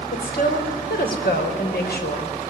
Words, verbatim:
But still, let us go and make sure.